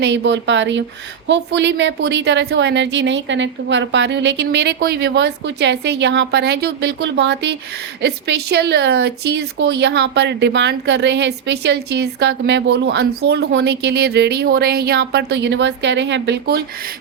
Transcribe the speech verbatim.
नहीं बोल पा रही हूँ। होपफुली मैं पूरी तरह से वो एनर्जी नहीं कनेक्ट कर पा रही हूँ, लेकिन मेरे कोई व्यूअर्स कुछ ऐसे यहाँ पर हैं जो बिल्कुल बहुत ही स्पेशल चीज़ को यहाँ पर डिमांड कर रहे हैं, स्पेशल चीज़ का मैं बोलूँ अनफोल्ड होने के लिए रेडी हो रहे हैं यहाँ पर। तो यूनिवर्स कह रहे हैं बिल्कुल